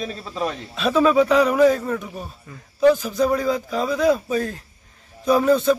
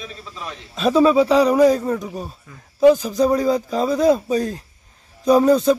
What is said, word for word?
हाँ तो मैं बता रहा हूँ ना, एक मिनट रुको। तो सबसे बड़ी बात कहाँ पे थे भाई, जो हमने उससे